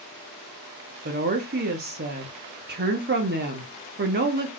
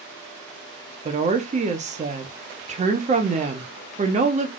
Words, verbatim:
But Orpheus said, "Turn from them, for no